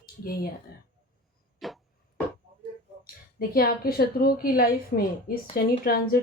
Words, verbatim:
यही आता है। देखिए आपके शत्रुओं की लाइफ में इस शनि ट्रांजिट